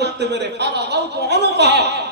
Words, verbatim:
করতে পারে